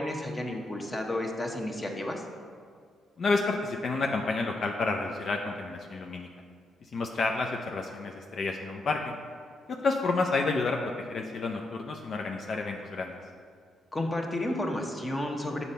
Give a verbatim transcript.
jóvenes hayan impulsado estas iniciativas? Una vez participé en una campaña local para reducir la contaminación lumínica. Hicimos charlas y observaciones de estrellas en un parque. ¿Qué otras formas hay de ayudar a proteger el cielo nocturno sin organizar eventos grandes? Compartir información sobre